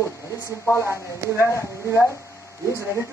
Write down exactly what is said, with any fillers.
Very simple and everywhere and everywhere is ready to